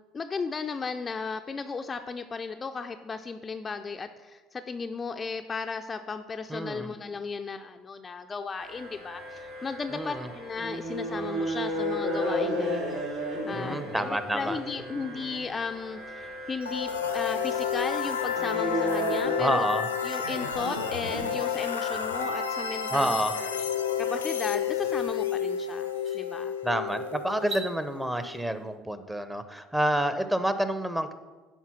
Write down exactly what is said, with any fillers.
Maganda naman na pinag-uusapan niyo pa rin ito kahit ba simpleng bagay at sa tingin mo, eh, para sa pampersonal mo Mm. na lang 'yan na ano, na gawain, 'di ba? Maganda pa Mm. rin na isinasama mo siya sa mga gawaing ganito at Mm, tama, kahit na tama. hindi hindi, um, hindi, ah, pisikal yung pagsama mo sa kanya, pero Oo. yung in thought and yung sa emosyon mo at sa mental mo na Oo. kapasidad, nasasama mo pa rin siya, 'di ba? Tama, napakaganda naman ng mga shinare mong punto 'no. Ah, eto matanong naman